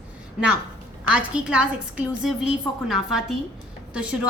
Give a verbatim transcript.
now आज की class exclusively for कुनाफा थी, तो शुरू